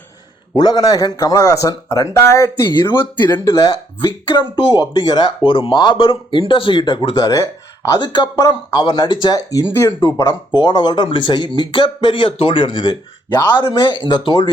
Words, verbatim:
உலகநாயகன் கமலஹாசன் ரெண்டாயிரத்தி இருபத்தி ரெண்டில் விக்ரம் டூ அப்படிங்கிற ஒரு மாபெரும் இண்டஸ்ட்ரி கிட்ட கொடுத்தாரு. அதுக்கப்புறம் அவர் நடித்த இந்தியன் டூ படம் போன வருடம் ரிலீஸ் ஆகி மிகப்பெரிய தோல்வி அடைஞ்சுது. யாருமே இந்த தோல்வி